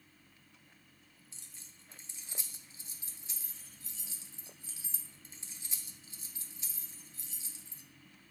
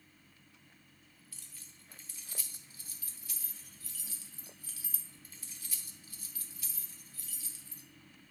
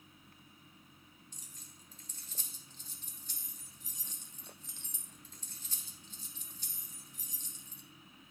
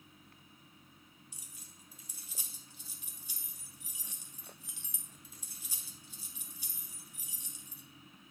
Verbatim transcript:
(no speech)